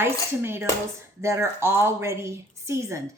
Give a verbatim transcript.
diced tomatoes that are already seasoned.